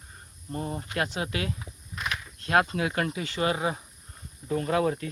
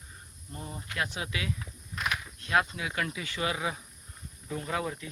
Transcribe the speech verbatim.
मग त्याचं ते ह्याच निळकंठेश्वर डोंगरावरती